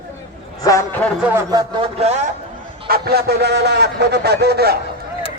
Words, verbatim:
जामखेडचं वरतात दोन घ्या. आपल्या बैलाला आतमध्ये पाठवून द्या.